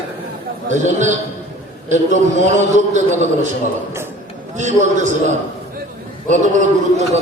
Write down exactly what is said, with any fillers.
এই জন্য একটু মনোযোগ দিয়ে কথা বলে শোনালাম কি বলতেছিলাম, কত বড় গুরুত্ব